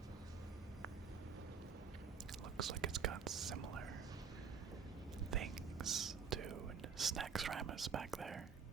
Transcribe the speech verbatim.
Looks like it's got similar things to Snacksramus back there.